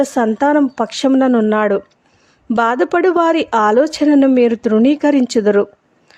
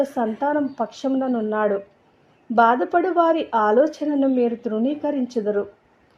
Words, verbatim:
సంతానం పక్షముననున్నాడు. బాధపడు వారి ఆలోచనను మీరు తృణీకరించుదురు.